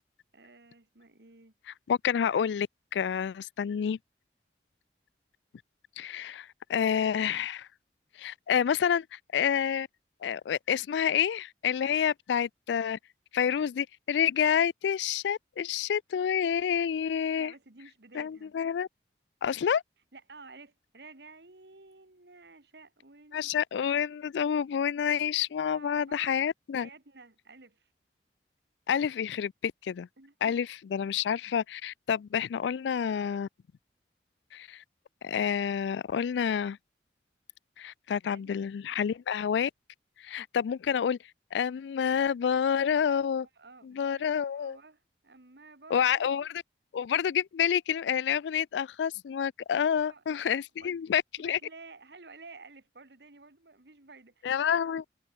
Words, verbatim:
آه اسمها ايه؟ ممكن هقولك، آه، استني. آه آه مثلا، آه آه اسمها ايه؟ اللي هي بتاعت آه فيروز دي، رجعت الشت لا الشتوية. بس دي مش بدايتها. اصلا لا اه عرفت، راجعين نعشق ون عشق ونتوب ونعيش مع بعض اه حياتنا. حياتنا ألف. ألف يخرب بيت كده. ألف ده أنا مش عارفة. طب احنا قلنا، آه قلنا بتاعت عبد الحليم أهواك. طب ممكن أقول أما براو اه براو. براوة، أما وع- براوة. وبرضه وبرضه جيب بالي كلمة اللي هي أغنية أخصمك اه اه. برضه أسيبك ليه. لا حلوة، لا ألف برضه تاني برضه مفيش فايدة. يا لهوي.